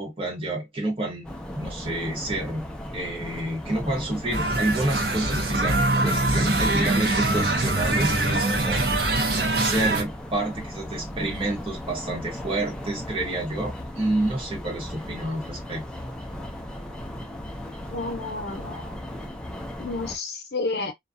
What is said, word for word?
puedan llevar, que no puedan, no sé, ser, eh, que no puedan sufrir algunas cosas que sean legalmente cuestionables, ser parte quizás de experimentos bastante fuertes, creería yo. No sé cuál es tu opinión al respecto. Uh, no sé,